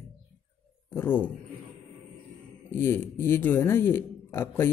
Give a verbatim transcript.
रो, ये ये जो है ना, ये आपका